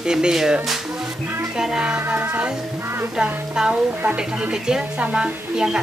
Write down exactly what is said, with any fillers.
Ini ya. Cara kalau saya udah tahu batik dari kecil sama yang nggak